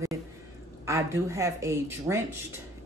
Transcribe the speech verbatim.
I do have a drenched